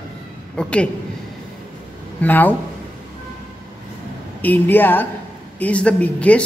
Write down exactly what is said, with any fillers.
Okay, now India is the biggest